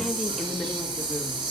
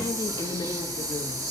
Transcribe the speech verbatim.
standing in the middle of the room.